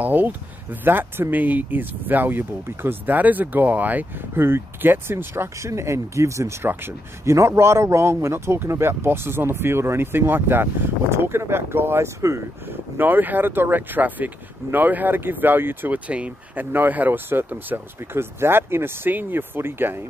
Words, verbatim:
old, that to me is valuable, because that is a guy who gets instruction and gives instruction. You're not right or wrong. We're not talking about bosses on the field or anything like that. We're talking about guys who know how to direct traffic, know how to give value to a team, and know how to assert themselves, because that in a senior footy game